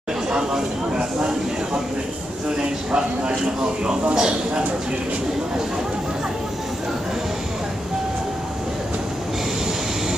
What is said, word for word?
さんばん席からさんじゅうはちです。通電士は隣の方よんばん席がじゅうに。